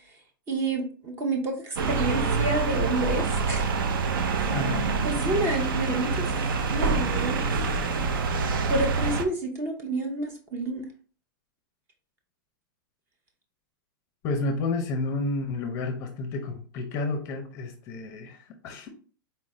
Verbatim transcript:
Y con mi poca experiencia de hombres, pues sí, me preguntas, pero por eso necesito una opinión masculina. Pues me pones en un lugar bastante complicado, Kat. Este,